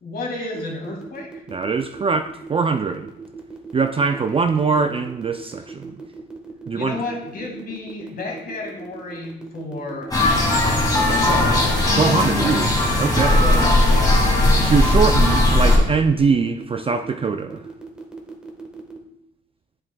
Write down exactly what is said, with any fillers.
What is an earthquake? That is correct. four hundred. You have time for one more in this section. You, you want know what? Give me that category for... twelve hundred. Okay. To shorten, like N D for South Dakota.